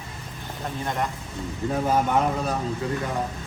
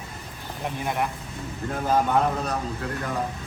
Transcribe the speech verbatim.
മീനാടാ പിന്നെ വാള അവിടെ ചെറിയ ആളാ